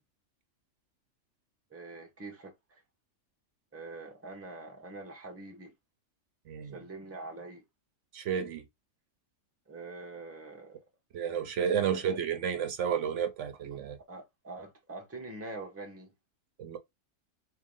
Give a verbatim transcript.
آه كيفك؟ آه أنا أنا لحبيبي، مم. سلمني علي. شادي. آه انا وشادي انا وشادي غنينا سوا الاغنيه بتاعت ال- أع- أع- أعطيني النايه وغني. الم-